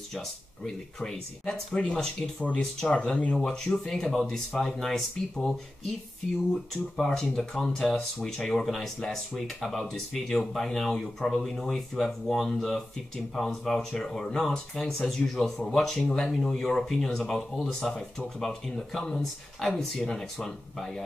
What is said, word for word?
It's just really crazy. That's pretty much it for this chart. Let me know what you think about these five nice people. If you took part in the contest which I organized last week about this video, by now you probably know if you have won the fifteen pounds voucher or not. Thanks as usual for watching. Let me know your opinions about all the stuff I've talked about in the comments. I will see you in the next one. Bye guys.